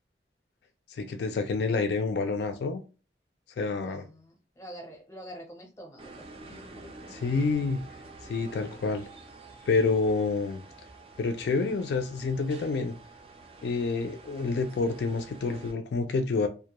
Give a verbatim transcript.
Sí, que te saquen el aire de un balonazo. O sea, Ajá. Lo agarré, lo agarré con mi estómago, pues. sí, sí, tal cual. Pero, pero chévere, o sea, siento que también eh, el deporte, más que todo el fútbol, como que ayuda